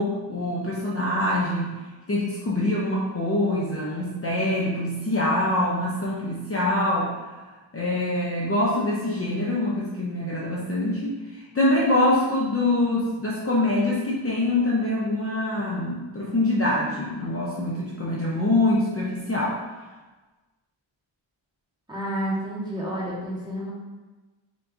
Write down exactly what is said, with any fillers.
o personagem, tenta descobrir alguma coisa, um mistério policial, uma ação policial. Eh, gosto desse gênero, uma coisa que me agrada bastante. Também gosto dos das comédias que tenham também alguma profundidade, não gosto muito de comédia muito superficial. Ah, entendi. Olha, eu pensei numa